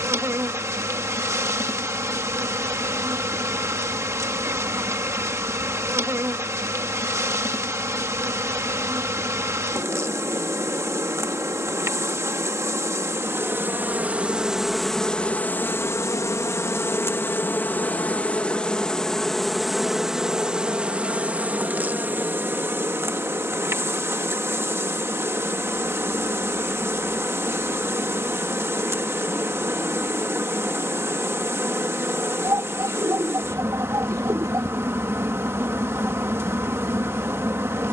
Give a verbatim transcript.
(no speech)